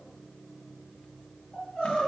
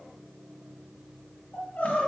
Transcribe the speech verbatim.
(no speech)